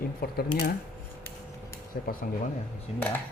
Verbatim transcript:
Inverternya saya pasang di mana ya? Di sini ya.